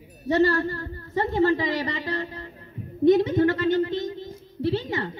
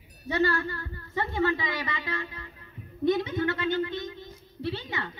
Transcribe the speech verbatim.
जनसङ्ख्या मन्त्रालयबाट निर्मित हुनका निम्ति विभिन्न